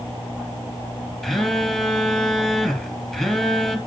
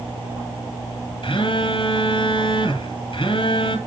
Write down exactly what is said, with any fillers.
(no speech)